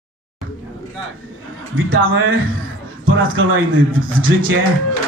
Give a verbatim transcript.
Witamy po raz kolejny w Zgrzycie.